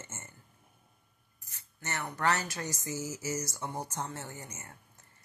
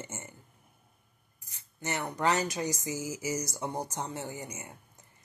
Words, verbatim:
the end. Now, Brian Tracy is a multimillionaire.